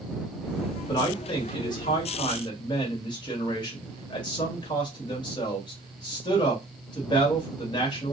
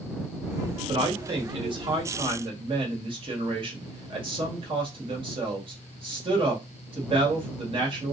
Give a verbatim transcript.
But I think it is high time that men in this generation, at some cost to themselves, stood up to battle for the national